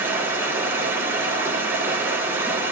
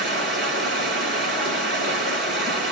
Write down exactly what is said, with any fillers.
(no speech)